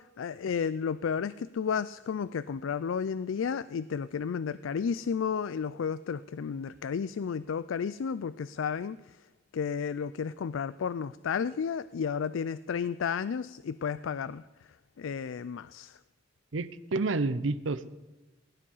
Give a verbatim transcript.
Eh, lo peor es que tú vas como que a comprarlo hoy en día y te lo quieren vender carísimo y los juegos te los quieren vender carísimo y todo carísimo porque saben que lo quieres comprar por nostalgia y ahora tienes treinta años y puedes pagar eh, más. Qué, qué malditos